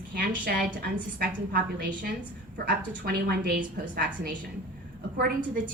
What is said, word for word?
can shed to unsuspecting populations for up to twenty-one days post-vaccination. According to the